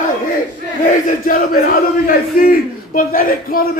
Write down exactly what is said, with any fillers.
Ladies and gentlemen, I don't know if you guys seen, but let it call him.